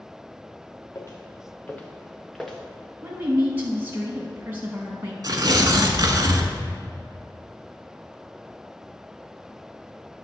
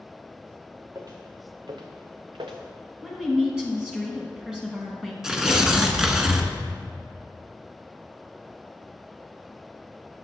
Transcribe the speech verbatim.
When we meet in the street a person of our acquaintance